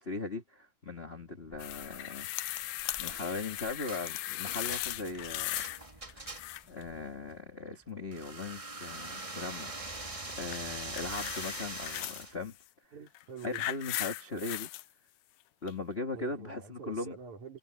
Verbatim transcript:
بتشتريها دي من عند ال من حوالي مش عارف، بيبقى محل مثلا زي آه اسمه ايه والله مش مجمع، آه العبد مثلا او فاهم اي محل من الحاجات الشرقية دي، لما بجيبها كده بحس ان كلهم